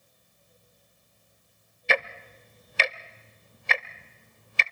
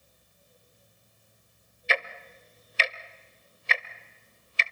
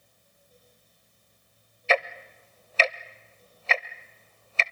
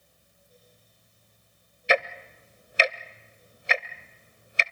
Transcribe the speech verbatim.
(no speech)